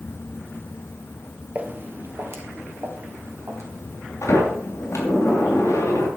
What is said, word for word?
(no speech)